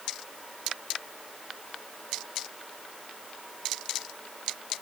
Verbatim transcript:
(no speech)